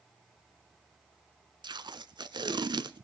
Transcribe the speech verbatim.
(no speech)